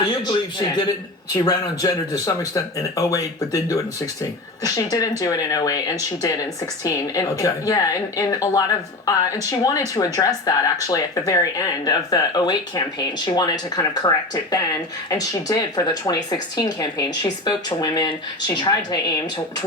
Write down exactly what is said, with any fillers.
You believe she did it, she ran on gender to some extent in oh eight, but didn't do it in sixteen? She didn't do it in oh eight, and she did in sixteen. And, okay. And, yeah, and, and a lot of, uh, and she wanted to address that actually at the very end of the oh eight campaign. She wanted to kind of correct it then, and she did for the twenty sixteen campaign. She spoke to women, she tried to aim to, to